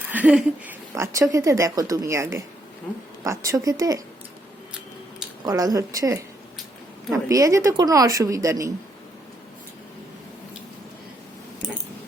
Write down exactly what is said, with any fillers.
পাচ্ছ খেতে? দেখো তুমি আগে পাচ্ছ খেতে? কলা ধরছে? পেঁয়াজে তো কোনো অসুবিধা নেই।